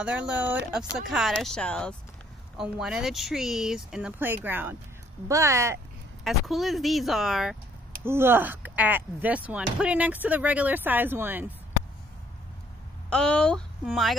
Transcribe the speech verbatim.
Another load of cicada shells on one of the trees in the playground. But as cool as these are, look at this one. Put it next to the regular size ones. Oh my God.